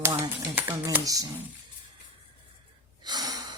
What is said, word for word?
want information.